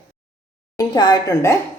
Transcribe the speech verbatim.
Minute ആയിട്ടുണ്ട്.